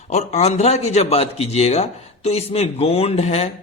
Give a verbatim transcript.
और आंध्रा की जब बात कीजिएगा तो इसमें गोंड है,